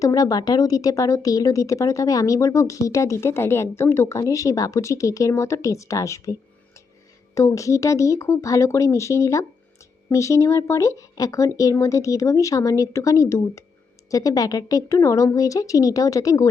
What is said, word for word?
তোমরা বাটারও দিতে পারো, তেলও দিতে পারো, তবে আমি বলবো ঘিটা দিতে, তাহলে একদম দোকানের সেই বাপুজি কেকের মতো টেস্টটা আসবে। তো ঘিটা দিয়ে খুব ভালো করে মিশিয়ে নিলাম। মিশিয়ে নেওয়ার পরে এখন এর মধ্যে দিয়ে দেবো আমি সামান্য একটুখানি দুধ, যাতে ব্যাটারটা একটু নরম হয়ে যায়, চিনিটাও যাতে গলে